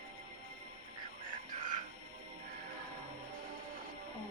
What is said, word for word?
Amanda.